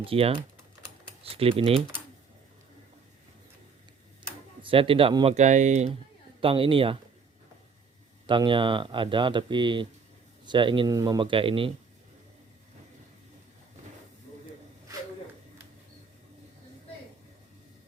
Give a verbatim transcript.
kunci ya, klip ini. Saya tidak memakai tang ini ya, tangnya ada tapi saya ingin memakai ini.